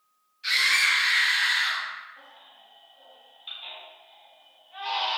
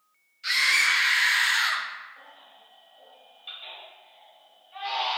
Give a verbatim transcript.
(no speech)